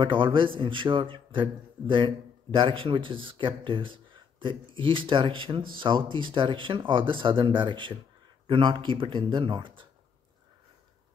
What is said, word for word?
but always ensure that the direction which is kept is the east direction, southeast direction, or the southern direction. Do not keep it in the north.